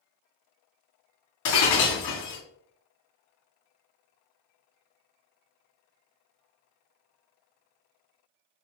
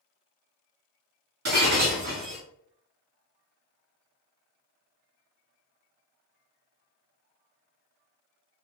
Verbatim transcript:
(no speech)